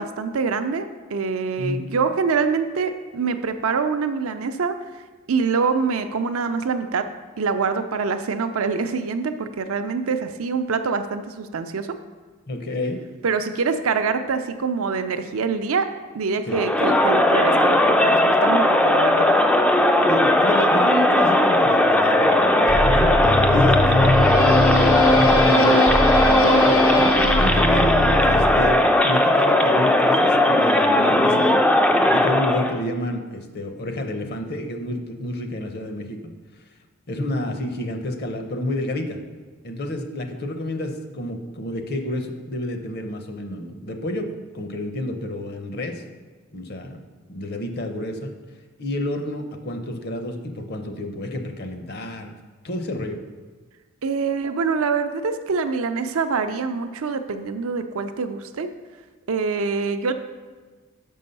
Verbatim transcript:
bastante grande. Eh, yo generalmente me preparo una milanesa y luego me como nada más la mitad y la guardo para la cena o para el día siguiente porque realmente es así un plato bastante sustancioso. Ok. Pero si quieres cargarte así como de energía el día, diré que, que, que lo pruebes, que lo prepares, está muy rico, la verdad. Es una así gigantesca, pero muy delgadita. Entonces, la que tú recomiendas, como, como de qué grueso debe de tener más o menos, ¿no? De pollo, como que lo entiendo, pero en res, o sea, delgadita, gruesa. Y el horno, ¿a cuántos grados y por cuánto tiempo? Hay que precalentar, todo ese rollo. Eh, bueno, la verdad es que la milanesa varía mucho dependiendo de cuál te guste. Eh, yo